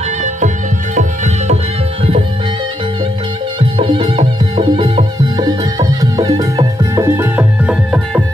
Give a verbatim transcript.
(no speech)